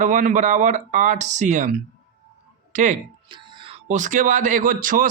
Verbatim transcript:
One बराबर आठ C M. ठीक, उसके बाद एगो छो